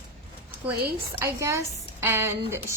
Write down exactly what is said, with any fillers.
place, I guess, and